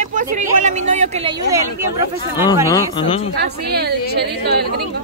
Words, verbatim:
¿Puede ser igual a mi novio que le ayude? Él es bien profesional uh-huh, para eso. Uh-huh. Ah, sí, el Chelito, el gringo.